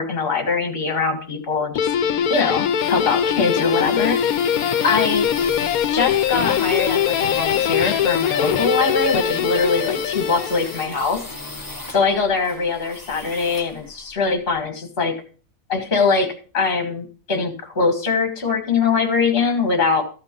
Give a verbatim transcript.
in a library and be around people and just, you know, help out kids or whatever. I just got hired as like a volunteer for my local library, which is literally like two blocks away from my house. So I go there every other Saturday and it's just really fun. It's just like, I feel like I'm getting closer to working in the library again without